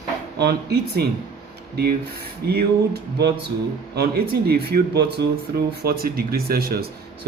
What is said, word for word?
On heating the filled bottle, on heating the filled bottle through forty degrees Celsius. So